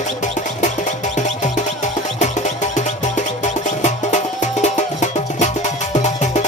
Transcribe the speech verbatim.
(no speech)